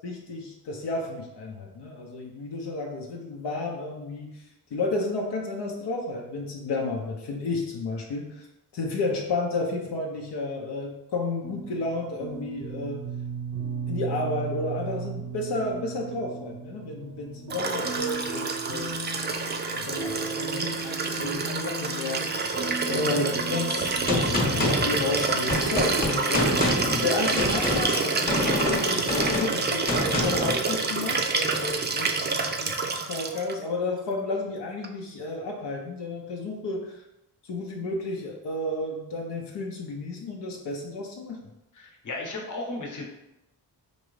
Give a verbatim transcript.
richtig das Jahr für mich einhalten. Ne? Also wie du schon sagst, es wird warm irgendwie. Die Leute sind auch ganz anders drauf, halt, wenn es wärmer wird, finde ich zum Beispiel. Sind viel entspannter, viel freundlicher, äh, kommen gut gelaunt irgendwie äh, in die Arbeit oder einfach sind besser, besser drauf. Halt, ne? Wenn es warm aber davon lasse ich mich eigentlich nicht äh, abhalten, sondern versuche so gut wie möglich äh, dann den Frühling zu genießen und das Beste daraus zu machen. Ja, ich habe auch ein bisschen